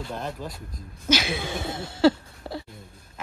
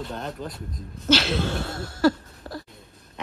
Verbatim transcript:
大家多手机。